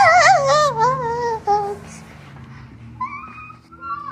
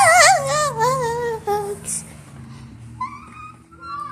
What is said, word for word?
(no speech)